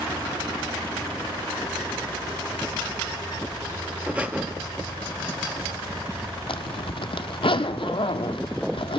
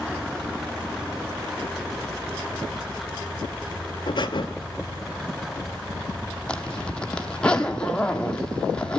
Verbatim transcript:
(no speech)